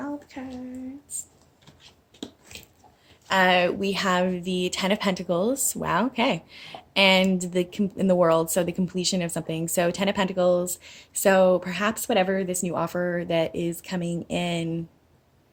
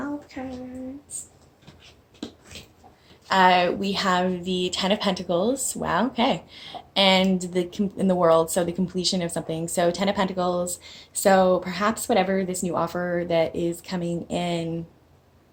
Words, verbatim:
cards. Uh, we have the Ten of Pentacles. Wow, okay. And the in the world, so the completion of something. So Ten of Pentacles. So perhaps whatever this new offer that is coming in